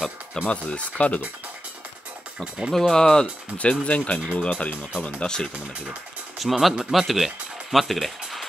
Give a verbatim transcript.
買った。まず、スカルド。まあ、これは、前々回の動画あたりにも多分出してると思うんだけど。ちょ、ま、ま、待ってくれ。待ってくれ。